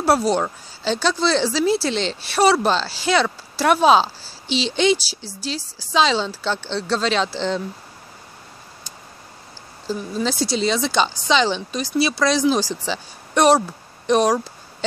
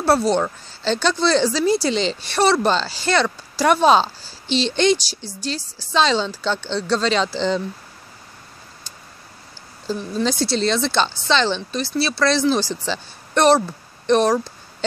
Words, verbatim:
herbivore. Как вы заметили, herba, herb, трава, и h здесь silent, как говорят э, носители языка, silent, то есть не произносится. Herb, herb.